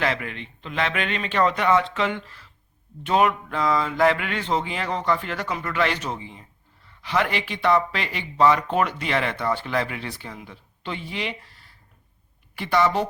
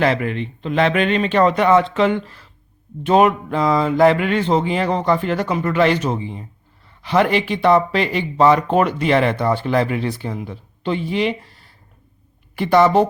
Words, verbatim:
Library. तो library में क्या होता है, आजकल जो लाइब्रेरीज हो गई हैं वो काफ़ी ज़्यादा कंप्यूटराइज्ड हो गई हैं। हर एक किताब पे एक बारकोड दिया रहता है आजकल लाइब्रेरीज के अंदर। तो ये किताबों